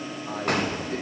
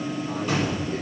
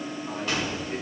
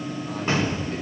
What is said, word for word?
(no speech)